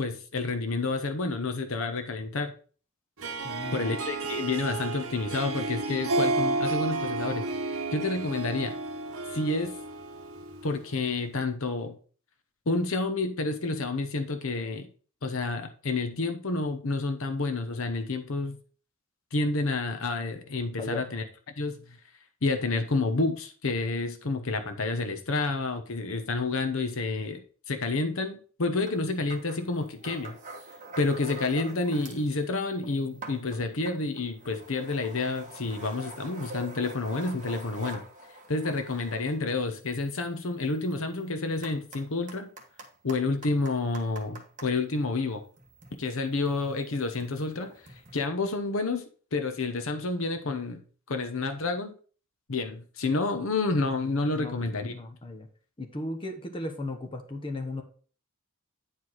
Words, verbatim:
pues el rendimiento va a ser bueno, no se te va a recalentar. Por el hecho de que viene bastante optimizado, porque es que Qualcomm hace buenos procesadores. Yo te recomendaría, si es porque tanto un Xiaomi, pero es que los Xiaomi siento que, o sea, en el tiempo no, no son tan buenos, o sea, en el tiempo tienden a, a empezar a tener fallos y a tener como bugs, que es como que la pantalla se les traba o que están jugando y se, se calientan. Pues puede que no se caliente así como que queme, pero que se calientan y, y se traban y, y pues se pierde y pues pierde la idea si vamos, estamos buscando un teléfono bueno, es un teléfono bueno. Entonces te recomendaría entre dos, que es el Samsung, el último Samsung que es el S veinticinco Ultra o el último, o el último Vivo, que es el Vivo X doscientos Ultra, que ambos son buenos, pero si el de Samsung viene con, con Snapdragon, bien, si no, mmm, no, no lo recomendaría. No, no, ¿y tú qué, qué teléfono ocupas? ¿Tú tienes uno